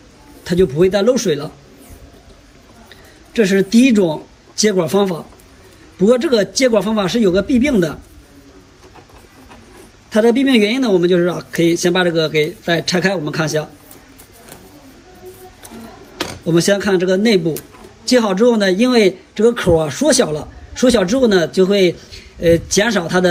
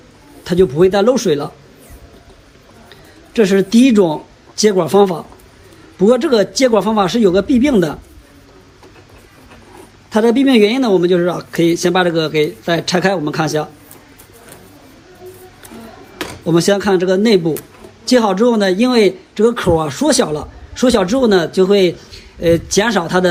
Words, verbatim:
它就不会再漏水了。这是第一种接管方法。不过这个接管方法是有个弊病的，它的弊病原因呢，我们就是啊，可以先把这个给再拆开，我们看一下。我们先看这个内部，接好之后呢，因为这个口啊缩小了，缩小之后呢，就会呃减少它的